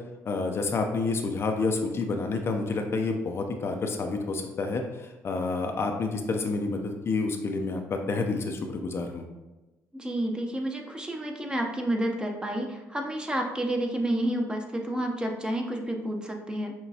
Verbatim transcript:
अ, जैसा आपने ये सुझाव दिया सूची बनाने का, मुझे लगता है ये बहुत ही कारगर साबित हो सकता है। अ, आपने जिस तरह से मेरी मदद की उसके लिए मैं आपका तहे दिल से शुक्रगुज़ार हूँ। जी, देखिए मुझे खुशी हुई कि मैं आपकी मदद कर पाई। हमेशा आपके लिए देखिए मैं यहीं उपस्थित हूँ, आप जब चाहें कुछ भी पूछ सकते हैं।